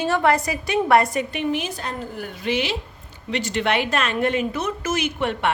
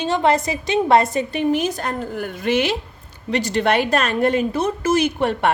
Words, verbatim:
of bisecting, bisecting means an ray which divide the angle into two equal parts.